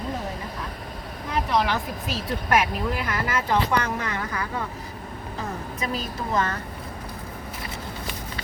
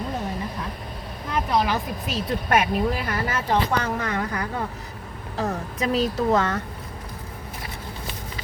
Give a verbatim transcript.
เลยนะคะหน้าจอเรา สิบสี่จุดแปด นิ้วเลยค่ะหน้าจอกว้างมากนะคะก็เออจะมีตัว